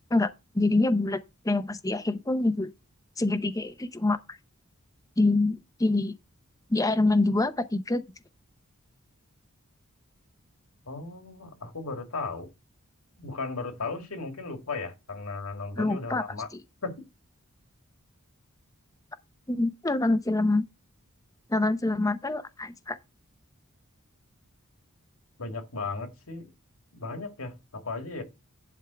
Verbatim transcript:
Enggak, jadinya bulat. Yang pas di akhir pun itu segitiga itu cuma di di di Iron Man dua apa tiga gitu. Oh, aku baru tahu. Bukan baru tahu sih, mungkin lupa ya karena nontonnya udah Lupa lama. pasti. Hmm, Nonton film nonton film Marvel aja Kak. Banyak banget sih. Banyak ya. Apa aja ya?